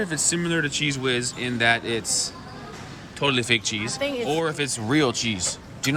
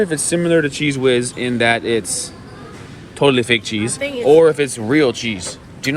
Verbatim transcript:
if it's similar to Cheez Whiz in that it's totally fake cheese, or if it's real cheese.